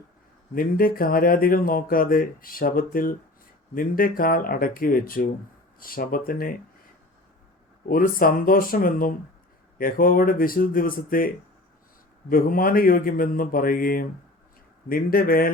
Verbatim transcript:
നിന്റെ കാര്യാദികൾ നോക്കാതെ ശബത്തിൽ നിന്റെ കാൽ അടക്കി വെച്ചു. ശബത്തിനെ ഒരു സന്തോഷമെന്നും യഹോവയുടെ വിശുദ്ധ ദിവസത്തെ ബഹുമാനയോഗ്യമെന്നും പറയുകയും നിന്റെ വേല